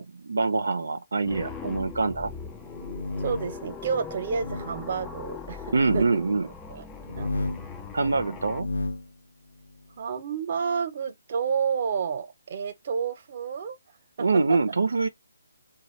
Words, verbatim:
晩ご飯は、あ、いえや、思い浮かんだ？そうですね。今日はとりあえずハンバーグ。うんうんうん。ハンバーグとハンバーグと、えー、豆腐うんうん、豆腐